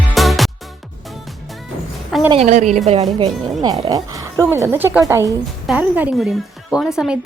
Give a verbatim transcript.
അങ്ങനെ ഞങ്ങൾ റീലും പരിപാടിയും കഴിഞ്ഞ് നേരെ റൂമിൽ നിന്ന് ചെക്കൗട്ടായി. വേറൊരു കാര്യം കൂടിയും, പോണ സമയത്ത്